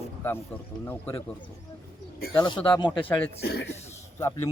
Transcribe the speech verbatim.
काम करतो, नोकरी करतो, त्याला सुद्धा मोठ्या शाळेत आपली